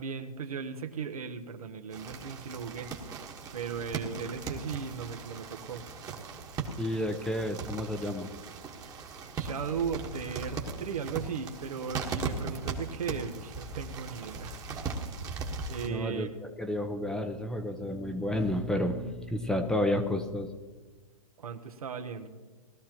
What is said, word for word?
Bien, pues yo el Sekiro, el, perdón, el Elden Ring sí lo jugué, pero el D L C sí no me, no me tocó. ¿Y de qué es? ¿Cómo se llama? Shadow of the Earth Tree, algo así, pero si me preguntas de qué es, no tengo ni idea. Eh, no, yo ya quería jugar, ese juego se ve muy bueno, pero está todavía costoso. ¿Cuánto está valiendo?